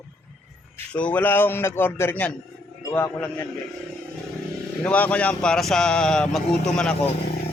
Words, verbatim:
So wala akong nag-order niyan. Gawa ko lang yan guys. Ginawa ko yan para sa magutuman ako.